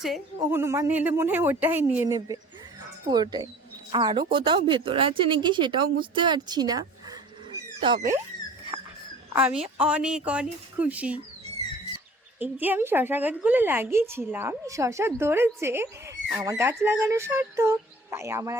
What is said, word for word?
সে হনুমান এলে মনে হয় ওটাই নিয়ে নেবে পুরোটাই। আরও কোথাও ভেতরে আছে নাকি সেটাও বুঝতে পারছি না, তবে আমি অনেক অনেক খুশি। এই যে আমি শশা গাছগুলো লাগিয়েছিলাম, শশা ধরেছে, আমার গাছ লাগানো সার্থক। তাই আমার